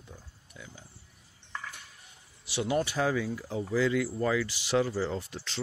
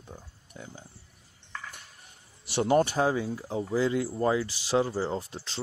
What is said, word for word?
Amen. So not having a very wide survey of the truth,